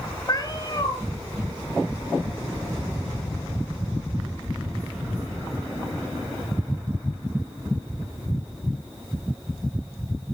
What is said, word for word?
(no speech)